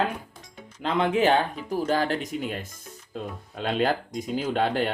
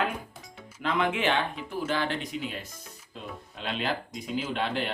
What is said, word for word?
Nama Gea itu udah ada di sini guys. Tuh, kalian lihat di sini udah ada ya.